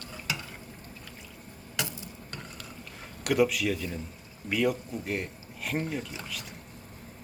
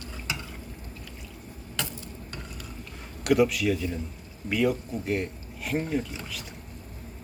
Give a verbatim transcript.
끝없이 이어지는 미역국의 행렬이 오시다.